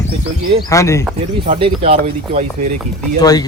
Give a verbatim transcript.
ਤੇ ਚੋਈਏ ਹਾਂਜੀ ਫਿਰ ਵੀ ਸਾਢੇ ਚਾਰ ਵਜੇ ਦੀ ਚਵਾਈ ਸਵੇਰੇ ਕੀਤੀ ਆ।